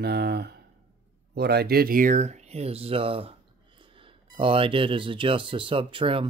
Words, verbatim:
Uh, what I did here is uh, all I did is adjust the sub trim